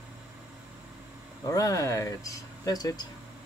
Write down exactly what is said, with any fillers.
Alright, that's it.